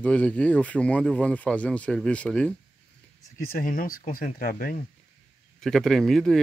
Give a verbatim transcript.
Dois aqui, eu filmando e o Wander fazendo o serviço ali. Isso aqui, se a gente não se concentrar bem, fica tremido e